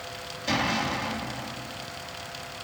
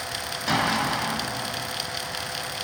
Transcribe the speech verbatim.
(no speech)